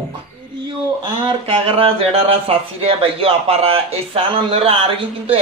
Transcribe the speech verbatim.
আর কাকারা জেডারা চাচিরা ভাইও আপারা এই চান আপনারা আর কিন্তু